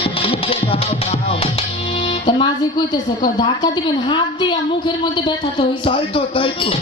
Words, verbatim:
তা মাঝি কইতেছে ধাক্কা দিবেন হাত দিয়া মুখের মধ্যে ব্যথা তো হইছে তাই তো তাই তো